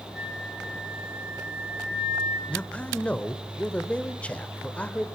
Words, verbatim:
Now I know you're the very chap, for I heard